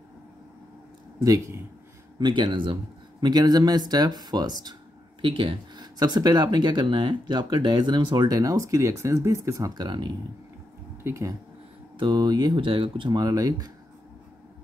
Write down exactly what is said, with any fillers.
देखिए mechanism mechanism में step first, ठीक है। सबसे पहले आपने क्या करना है, जो आपका डायज़ोनियम सॉल्ट है ना उसकी रिएक्शन बेस के साथ करानी है, ठीक है। तो ये हो जाएगा कुछ हमारा लाइक